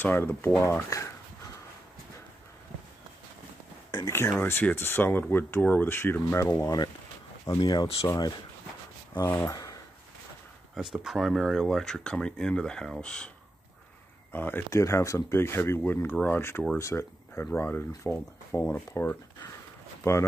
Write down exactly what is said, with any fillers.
side of the block. And you can't really see it. It's a solid wood door with a sheet of metal on it on the outside. Uh, that's the primary electric coming into the house. Uh, it did have some big heavy wooden garage doors that had rotted and fall, fallen apart. But